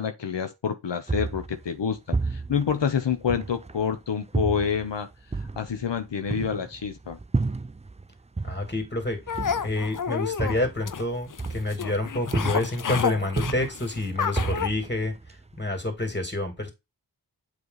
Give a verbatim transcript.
la que leas por placer, porque te gusta. No importa si es un cuento corto, un poema, así se mantiene viva la chispa. Ah, ok, profe. Eh, me gustaría de pronto que me ayudara un poco. Yo de vez en cuando le mando textos y me los corrige, me da su apreciación.